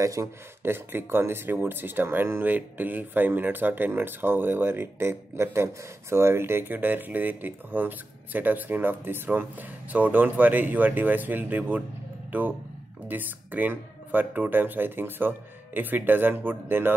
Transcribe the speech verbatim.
crashing, just click on this reboot system and wait till five minutes or ten minutes, however it take that time. So I will take you directly to the home setup screen of this ROM. So don't worry, your device will reboot to this screen for two times, I think so. If it doesn't boot, then